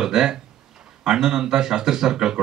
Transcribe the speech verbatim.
ಅಣ್ಣನಂತ Shastri sir ಕಳ್ಕೊಂಡು